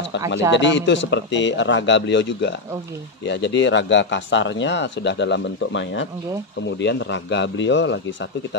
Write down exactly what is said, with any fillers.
Jadi itu seperti okay. raga beliau juga. Okay. Ya, jadi raga kasarnya sudah dalam bentuk mayat. Okay. Kemudian raga beliau lagi satu kita